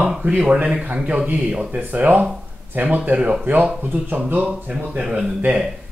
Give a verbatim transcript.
글이 원래는 간격이 어땠어요? 제멋대로였고요. 구두점도 제멋대로였는데